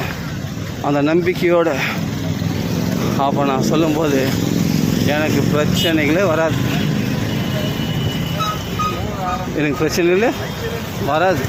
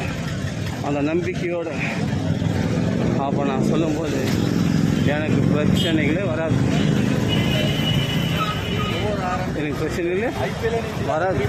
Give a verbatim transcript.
அந்த நம்பிக்கையோடு அப்போ நான் சொல்லும்போது எனக்கு பிரச்சனைகளே வராது, எனக்கு பிரச்சனைகளே வராது.